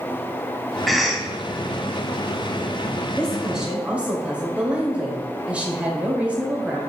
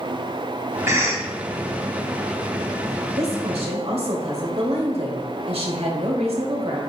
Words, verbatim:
This question also puzzled the landlady, as she had no reasonable ground